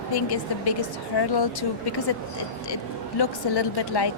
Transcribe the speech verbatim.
think is the biggest hurdle to, because it, it, it looks a little bit like